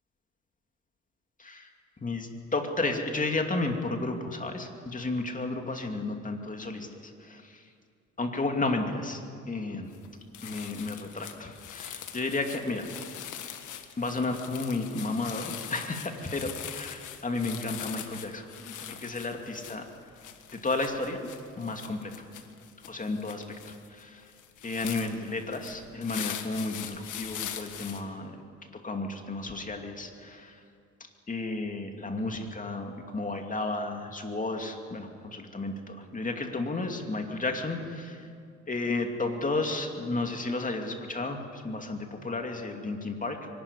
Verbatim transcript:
Mis top tres, yo diría también por grupo, ¿sabes? Yo soy mucho de agrupaciones, no tanto de solistas. Aunque, bueno, no mentiras, eh, me, me retracto. Yo diría que, mira, va a sonar como muy mamador, pero a mí me encanta Michael Jackson. Yo creo que es el artista de toda la historia más completo, o sea, en todo aspecto. Eh, a nivel de letras, el man era como muy constructivo por el tema, que tocaba muchos temas sociales, eh, la música, cómo bailaba, su voz, bueno, absolutamente todo. Yo diría que el top uno es Michael Jackson. Eh, top dos, no sé si los hayas escuchado, son bastante populares, el Linkin Park.